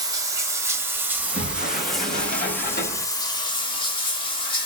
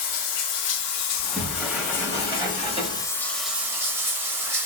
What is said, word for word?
(no speech)